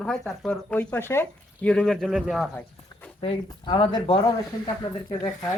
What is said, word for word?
হয়, তারপর ওই পাশে কিউরিং এর জন্য নেওয়া হয়। তো আমাদের বড় মেশিনটা আপনাদেরকে দেখাই।